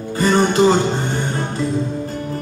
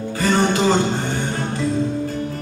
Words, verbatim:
che non tornerà più.